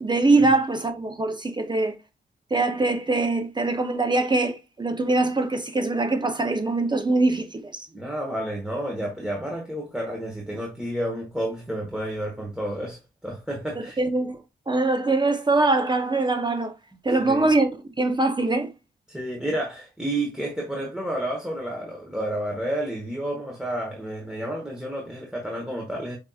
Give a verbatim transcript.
de vida, pues a lo mejor sí que te, te, te, te- te recomendaría que lo tuvieras porque sí que es verdad que pasaréis momentos muy difíciles. Ah, vale, no, ya, ya para qué buscar a alguien si tengo aquí a un coach que me puede ayudar con todo eso. Lo tienes, lo tienes todo al alcance de la mano. Te lo pongo Sí. bien, bien fácil, ¿eh? Sí, mira, y que este, por ejemplo, me hablaba sobre la- lo, lo de la barrera del idioma, o sea, me, me llama la atención lo que es el catalán como tal.